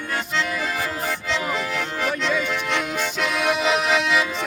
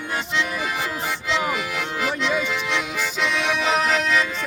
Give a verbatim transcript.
несу Христа, бо є ще сила.